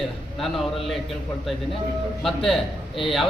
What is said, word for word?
ನಾನು ಅವರಲ್ಲಿ ಕೇಳ್ಕೊಳ್ತಾ ಇದ್ದೀನಿ. ಮತ್ತು ಯಾವ